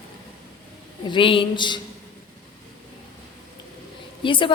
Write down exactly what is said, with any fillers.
range, ये सब